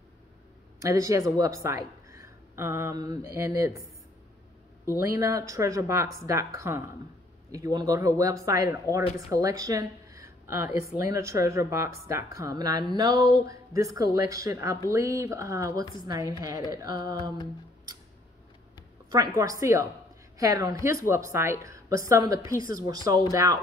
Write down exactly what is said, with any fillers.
And then she has a website, um, and it's lena treasure box dot com. If you want to go to her website and order this collection, uh, it's lena treasure box dot com. And I know this collection, I believe, uh, what's his name had it? Um, Frank Garcia had it on his website, but some of the pieces were sold out